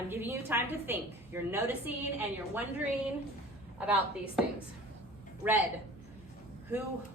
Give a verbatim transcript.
I'm giving you time to think. You're noticing and you're wondering about these things. Red, who